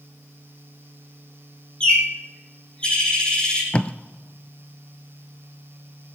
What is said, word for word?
(no speech)